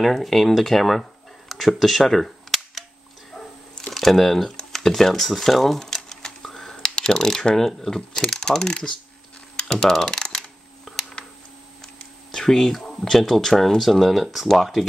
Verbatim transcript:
Aim the camera, trip the shutter, and then advance the film, gently turn it. It'll take probably just about three gentle turns and then it's locked again.